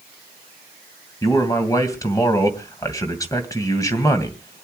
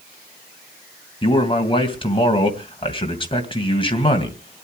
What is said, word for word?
You were my wife tomorrow, I should expect to use your money.